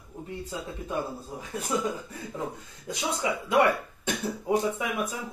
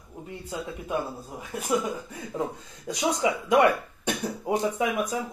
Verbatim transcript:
Убийца капитана называется. Что сказать? Давай. Вот отставим оценку.